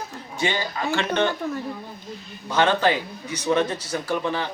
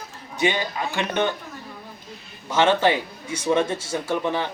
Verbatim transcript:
जे अखंड भारत आहे, जी स्वराज्याची संकल्पना